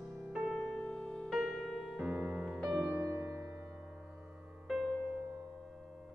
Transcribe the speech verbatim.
(no speech)